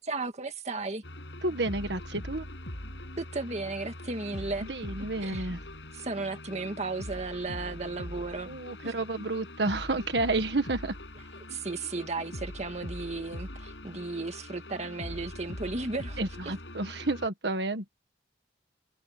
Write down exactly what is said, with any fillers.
Ciao, come stai? Tu bene, grazie. Tu? Tutto bene, grazie mille. Bene, bene. Sono un attimo in pausa dal, dal lavoro. Uh, che roba brutta. Okay. Sì, sì, dai, cerchiamo di, di sfruttare al meglio il tempo libero. Esatto, esattamen